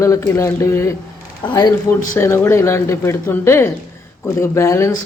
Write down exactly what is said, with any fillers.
పిల్లలకి ఇలాంటివి oil foods అయినా కూడా ఇలాంటివి పెడుతుంటే కొద్దిగా బ్యాలెన్స్